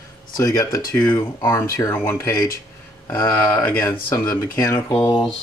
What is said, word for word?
So you got the two arms here on one page. Uh, again, some of the mechanicals,